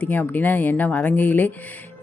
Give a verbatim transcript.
பார்த்திங்க அப்படின்னா எண்ணெய் வதங்கையிலே